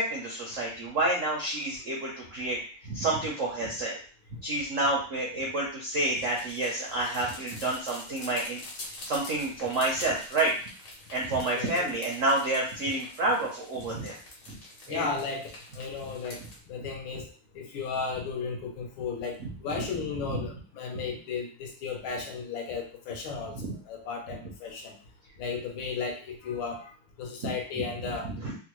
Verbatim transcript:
in the society, why now she is able to create something for herself. She is now uh, able to say that yes, I have done something my something for myself, right, and for my family, and now they are feeling proud of over there. Yeah, like you know, like the thing is, if you are good in cooking food, like why shouldn't you know ma- make the, this your passion like a profession also, a part-time profession, like the way like if you are the society and the